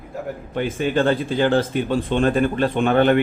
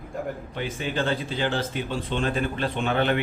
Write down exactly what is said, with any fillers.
पैसे कदाचित त्याच्याकडे असतील, पण सोनं त्याने कुठल्या सोनाराला